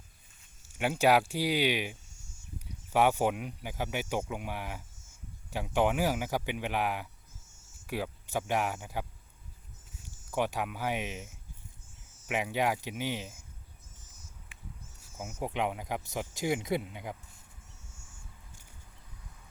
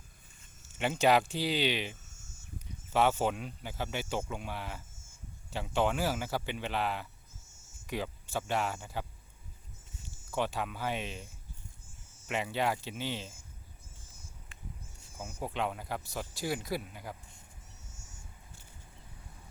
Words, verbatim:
หลังจากที่ฟ้าฝนนะครับได้ตกลงมาอย่างต่อเนื่องนะครับเป็นเวลาเกือบสัปดาห์นะครับก็ทำให้แปลงหญ้ากินนี่ของพวกเรานะครับสดชื่นขึ้นนะครับ